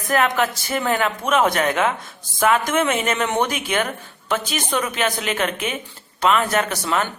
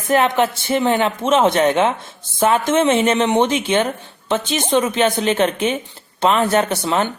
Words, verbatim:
जैसे आपका छह महीना पूरा हो जाएगा, सातवें महीने में मोदी केयर पच्चीस सौ रुपया से लेकर के पांच हजार का सामान